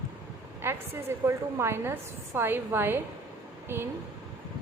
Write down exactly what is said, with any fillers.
x is equal to minus five y in